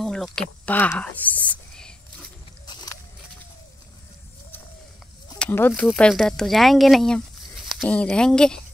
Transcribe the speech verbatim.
उन लोग के पास। बहुत धूप है उधर, तो जाएंगे नहीं, हम यहीं रहेंगे।